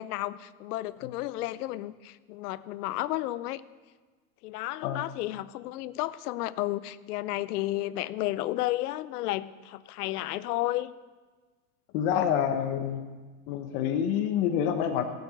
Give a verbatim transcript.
nào mình bơi được cái nửa đường lên cái mình mình mệt mình mỏi quá luôn ấy. Thì đó lúc đó Ờ, thì học không có nghiêm túc, xong rồi ừ giờ này thì bạn bè rủ đi á nên là học thầy lại thôi. thực ra là mình thấy như thế là may mắn,